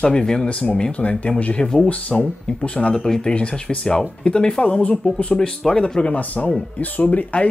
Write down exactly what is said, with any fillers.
está vivendo nesse momento, né, em termos de revolução impulsionada pela inteligência artificial. E também falamos um pouco sobre a história da programação e sobre a